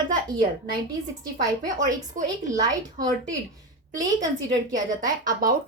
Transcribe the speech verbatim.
the year nineteen sixty five में, और इसको एक लाइट हार्टेड प्ले कंसीडर किया जाता है अबाउट